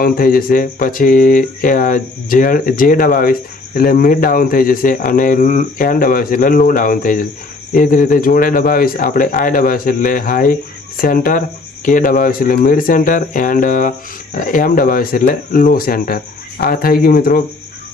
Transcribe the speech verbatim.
Down થઈ જશે, પછી જે જે દબાવીશ એટલે મિડ ડાઉન થઈ જશે અને એન દબાવીશ એટલે લો ડાઉન થઈ જશે. એ જ રીતે જોડે દબાવીશ આપણે આઈ દબાવીશ એટલે હાઈ સેન્ટર, કે દબાવીશ એટલે મિડ સેન્ટર એન્ડ એમ દબાવીશ એટલે લો સેન્ટર. આ થઈ ગયું મિત્રો